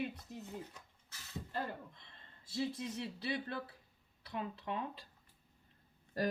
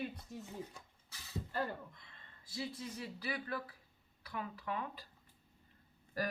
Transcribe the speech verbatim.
Utilisé, alors, j'ai utilisé deux blocs trente trente.